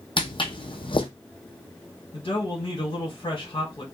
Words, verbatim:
The dough will need a little fresh hot liquid.